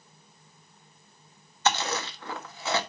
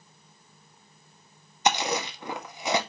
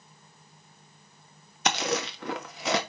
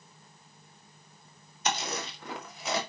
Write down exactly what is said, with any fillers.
(no speech)